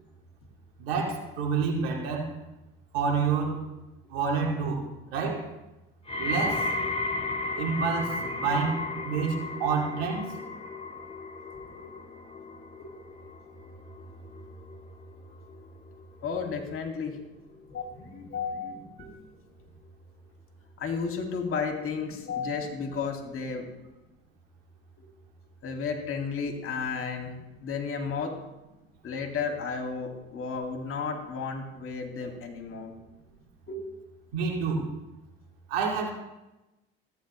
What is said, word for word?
That's probably better for your wallet too, right? Less impulse buying based on trends. Oh, definitely. I used to buy things just because they, they were trendy, and then a month later I wo- wo- would not want wear them anymore. Me too. I have